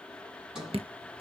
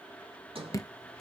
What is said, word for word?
(no speech)